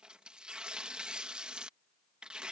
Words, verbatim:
(no speech)